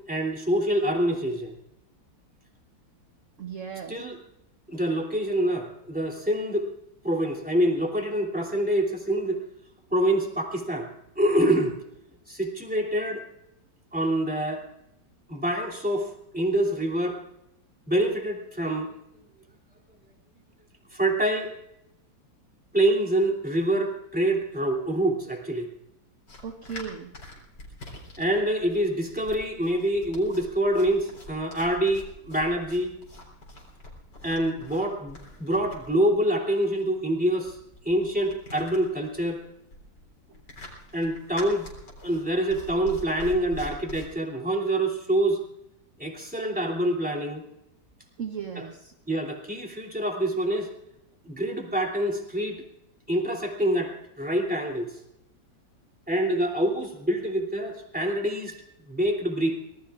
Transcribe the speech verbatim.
and social organization. Yes. Still, the location, uh, the Sindh province, I mean, located in present day, it's a Sindh province, Pakistan, situated on the banks of Indus River, benefited from fertile plains and river trade ro- routes actually. Okay. And it is discovery, maybe who discovered means uh, R D Banerjee, and brought, brought global attention to India's ancient urban culture and town. And there is a town planning and architecture. Mohenjo-daro shows excellent urban planning. Uh, Yes. Yeah, the key feature of this one is grid pattern street intersecting at right angles, and the house built with a standardized baked brick